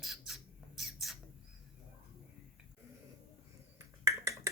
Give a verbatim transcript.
(no speech)